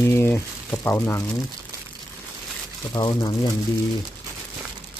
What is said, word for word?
มีกระเป๋าหนังกระเป๋าหนังอย่างดี